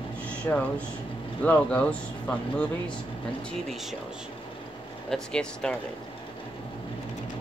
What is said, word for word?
shows, logos from movies and T V shows. Let's get started.